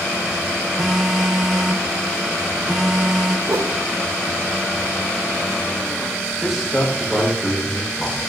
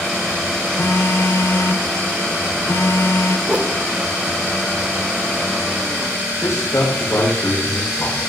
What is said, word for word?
Just step right through this tunnel.